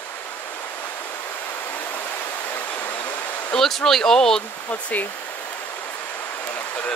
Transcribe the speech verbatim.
It looks really old. Let's see.